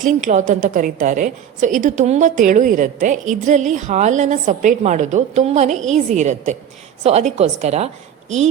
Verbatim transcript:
Clean cloth ಅಂತ ಕರೀತಾರೆ. So ಇದು ತುಂಬ ತೆಳು ಇರುತ್ತೆ. ಇದರಲ್ಲಿ ಹಾಲನ್ನು ಸಪ್ರೇಟ್ ಮಾಡೋದು ತುಂಬಾ ಈಸಿ ಇರುತ್ತೆ. ಸೊ ಅದಕ್ಕೋಸ್ಕರ ಈ